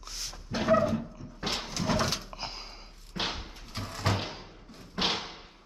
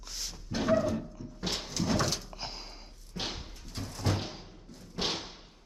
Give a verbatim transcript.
(no speech)